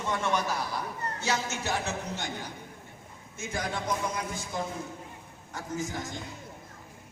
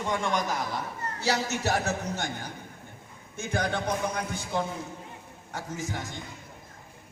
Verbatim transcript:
Subhanahu wa Ta'ala yang tidak ada bunganya, tidak ada potongan diskon administrasi,